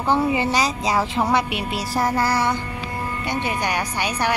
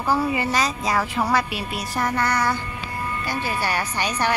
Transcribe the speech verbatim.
公園呢有寵物便便箱啦，跟住就有洗手嘅